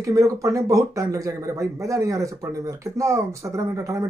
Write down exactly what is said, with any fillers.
कि मेरे को पढ़ने में बहुत टाइम लग जाएगा मेरे भाई, मजा नहीं आ रहा है पढ़ने में यार। कितना सत्रह मिनट अठारह मिनट